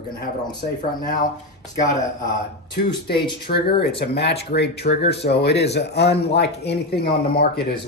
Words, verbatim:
We're gonna have it on safe right now. It's got a, a two-stage trigger. It's a match grade trigger, so it is unlike anything on the market as